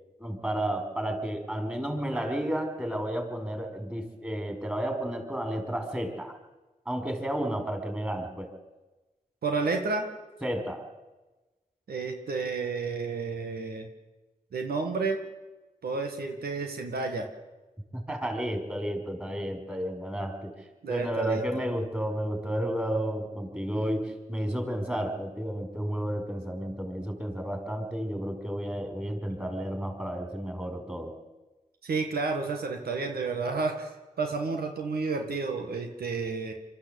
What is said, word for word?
Para, para que al menos me la digas, te la voy a poner, dif- eh, te la voy a poner con la letra Z. Aunque sea una para que me ganes, pues. Por la letra, Z. este, de nombre, puedo decirte Zendaya. Listo, listo, está bien, está bien, ganaste. Pero la Listo, verdad que me listo. gustó, me gustó haber jugado contigo hoy. Me hizo pensar, prácticamente un juego de pensamiento, me hizo pensar bastante y yo creo que voy a, voy a intentar leer más para ver si mejoro todo. Sí, claro, César, está bien, de verdad. Pasamos un rato muy divertido. Este,